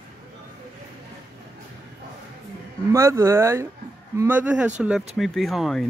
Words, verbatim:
Mother, Mother has left me behind.